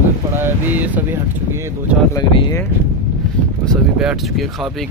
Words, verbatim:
पड़ा है अभी, ये सभी हट चुकी हैं, दो चार लग रही हैं तो सभी बैठ चुके हैं खा पी